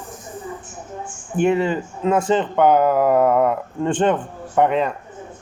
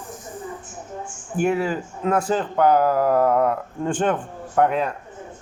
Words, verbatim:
il ne sert pas, ne sert pas rien.